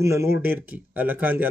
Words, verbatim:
نور ديركي على كان